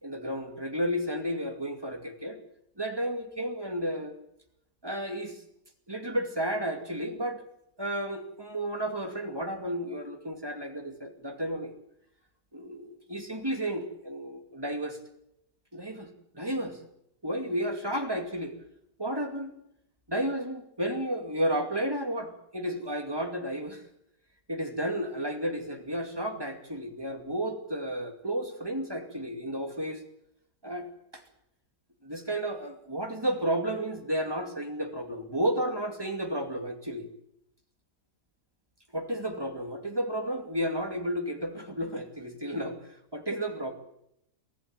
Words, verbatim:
in the ground regularly. Sunday we are going for a cricket. That time he came and uh, uh, he's little bit sad actually. But um, one of our friend, what happened? You are looking sad like that. He said that time only. mm, He's simply saying um, divest, divest, divest. Why we are shocked actually? What happened? Divest when you, you are applied or what? It is I got the divest. It is done like that. He said, we are shocked actually. They are both uh, close friends actually in the office. Uh, this kind of what is the problem means they are not saying the problem. Both are not saying the problem actually. What is the problem? What is the problem? We are not able to get the problem actually still now. What is the problem?